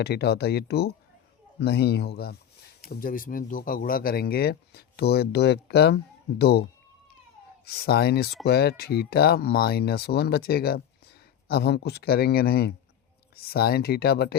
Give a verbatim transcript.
Theta होता है, ये टू नहीं होगा। तो जब इसमें दो का गुणा करेंगे तो दो एक का दो, sine square theta minus one बचेगा। अब हम कुछ करेंगे नहीं, साइन थीटा बटे